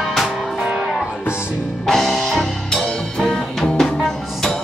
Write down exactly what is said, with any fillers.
(no speech)